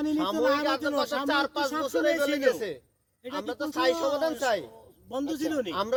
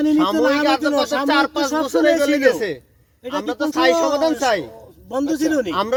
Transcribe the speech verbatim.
চার পাঁচ বছর ছিল, এটা কি কোনো সমাধান চাই? বন্ধ ছিল নি?